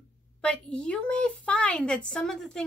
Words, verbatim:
But you may find that some of the things